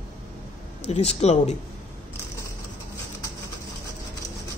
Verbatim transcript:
It is cloudy.